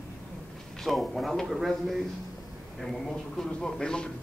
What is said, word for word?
So when I look at resumes, and when most recruiters look, they look at the